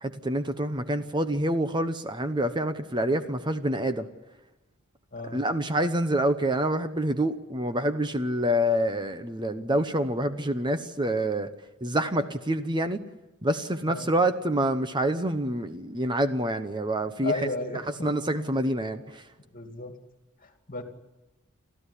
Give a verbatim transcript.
حته ان انت تروح مكان فاضي هو خالص، احيانا بيبقى في اماكن في الارياف ما فيهاش بني ادم. اه. لا مش عايز انزل قوي كده يعني، انا بحب الهدوء وما بحبش ال- ال- الدوشه، وما بحبش الناس آه، الزحمه الكتير دي يعني. بس في نفس اه. الوقت ما مش عايزهم ينعدموا يعني، يبقى في حس، ايوه ايوه. حاسس ان انا ساكن في مدينه يعني. بالظبط. بس